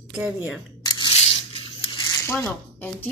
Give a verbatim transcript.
Qué bien. Bueno, entiendo.